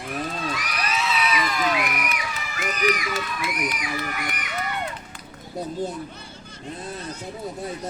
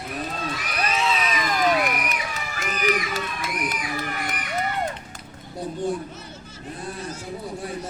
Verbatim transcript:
ต้องเมืองอ่าสมอไทย